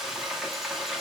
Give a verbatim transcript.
(no speech)